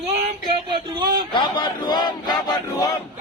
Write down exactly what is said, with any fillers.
காப்பாற்றுவோம் காப்பாற்றுவோம் காப்பாற்றுவோம்.